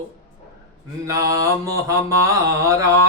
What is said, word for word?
नाम हमारा